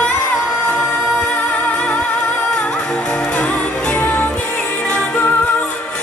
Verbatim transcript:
(no speech)